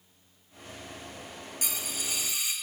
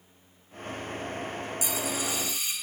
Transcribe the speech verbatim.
(no speech)